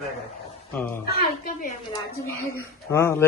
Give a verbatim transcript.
ਹਾਂ ਹਲਕਾ ਪਿਆ ਮੇਰਾ ਅੱਜ ਬੈਗ ਹਾਂ